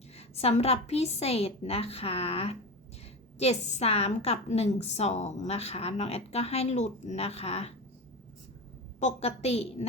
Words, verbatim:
สำหรับพิเศษนะคะเจ็ดสามกับหนึ่งสองนะคะน้องแอดก็ให้หลุดนะคะปกติ